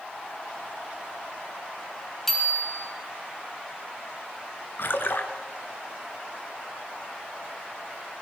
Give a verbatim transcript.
(no speech)